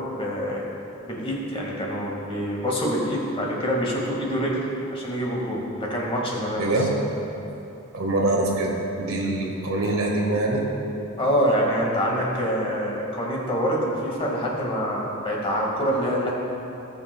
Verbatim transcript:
بالايد يعني كانوا بيبصوا بالايد بعد كده بيشوطوا بايد ورجل عشان يجيبوا جول. ده كان ماتش بجد؟ المدرسة. أول مرة أعرف كده، دي القوانين القديمة يعني. اه يعني انت عندك آه، قوانين اتطورت الفيفا لحد ما بقت على الكرة اللي هي